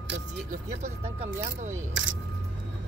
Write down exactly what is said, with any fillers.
los, los tiempos están cambiando y